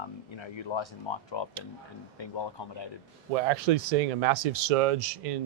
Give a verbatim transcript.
um, you know, utilising the mic drop and, and being well accommodated. We're actually seeing a massive surge in